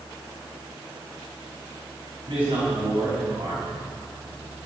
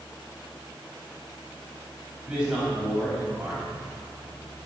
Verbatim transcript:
It is not war and harm.